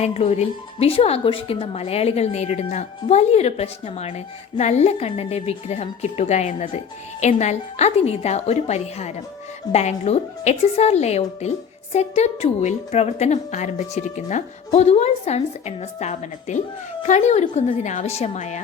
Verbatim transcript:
ബാംഗ്ലൂരിൽ വിഷു ആഘോഷിക്കുന്ന മലയാളികൾ നേരിടുന്ന വലിയൊരു പ്രശ്നമാണ് നല്ല കണ്ണൻ്റെ വിഗ്രഹം കിട്ടുക എന്നത്. എന്നാൽ അതിനിതാ ഒരു പരിഹാരം. Bangalore H S R ലേഔട്ടിൽ sector ടൂവിൽ പ്രവർത്തനം ആരംഭിച്ചിരിക്കുന്ന പൊതുവാൾ സൺസ് എന്ന സ്ഥാപനത്തിൽ കണി ഒരുക്കുന്നതിനാവശ്യമായ